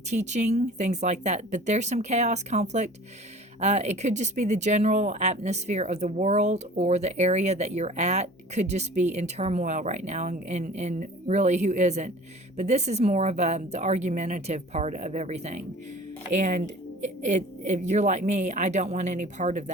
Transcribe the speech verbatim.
teaching, things like that. But there's some chaos, conflict. Uh, it could just be the general atmosphere of the world, or the area that you're at could just be in turmoil right now, and, and, and really who isn't. But this is more of a, the argumentative part of everything. And it, it, if you're like me, I don't want any part of that.